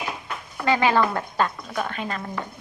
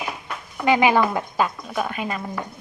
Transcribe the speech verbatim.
แม่แม่ลองแบบตักแล้วก็ให้น้ำมัน